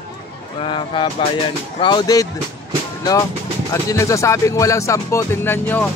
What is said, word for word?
mga kabayan. Crowded, no? At yung nagsasabing walang sampo, tingnan nyo.